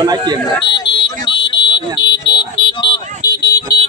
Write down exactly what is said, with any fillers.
nói chuyện đấy.